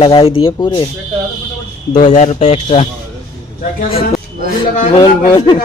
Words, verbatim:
लगा दिए पूरे दो हजार रुपये एक्स्ट्रा। बोल बोल